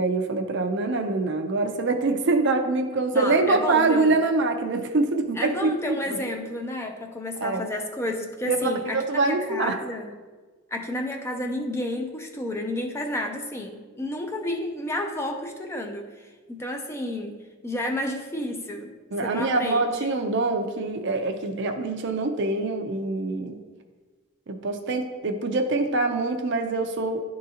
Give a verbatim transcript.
Aí eu falei pra ela, não, não, não, agora você vai ter que sentar comigo, porque eu não sei nem botar a agulha na máquina. É bom ter um exemplo, né, pra começar a fazer as coisas, porque assim, aqui na minha casa, aqui na minha casa ninguém costura, ninguém faz nada, assim, nunca vi minha avó costurando, então assim, já é mais difícil. A minha avó tinha um dom que é que realmente eu não tenho, e eu posso tentar, eu podia tentar muito, mas eu sou